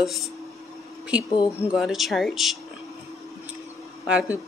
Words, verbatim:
of people who go to church. A lot of people